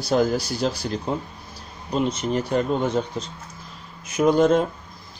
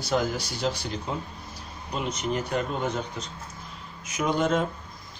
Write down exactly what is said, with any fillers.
Sadece sıcak silikon bunun için yeterli olacaktır. Şuralara